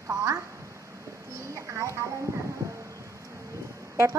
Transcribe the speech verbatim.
Có. Chị ai ai lên hả? Đẹp